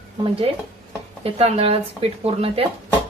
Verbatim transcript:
म्हणजे ते तांदळाचं पीठ पूर्ण त्यात